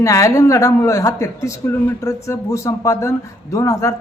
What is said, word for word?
न्यायालयीन लढ्यामुळे हा तेहतीस किलोमीटरचं भूसंपादन दोन हजार